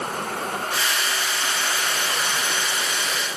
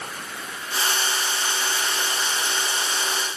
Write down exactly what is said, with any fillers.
(no speech)